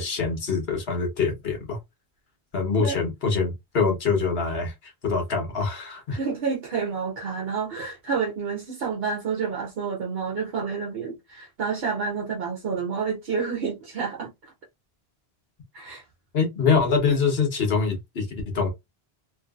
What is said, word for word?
闲置的算是电边吧。但目前目前被我舅舅拿来不知道干嘛。可以开猫咖，然后他们你们去上班的时候就把所有的猫就放在那边，然后下班的时候再把所有的猫再接回家。哎，没有，那边就是其中一一一栋